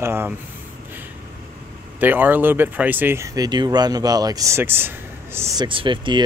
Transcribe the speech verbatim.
Um, they are a little bit pricey. They do run about like six six fifty